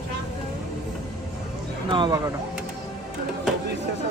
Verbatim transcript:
নাও বাগাটা